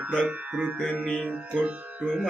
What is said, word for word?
ప్రకృతిని కొట్టుమ